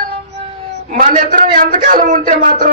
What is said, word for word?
మన ఇద్దరం ఎంతకాలం ఉంటే మాత్రం